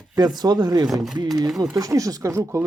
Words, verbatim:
п'ятсот гривень. І, ну, точніше скажу, коли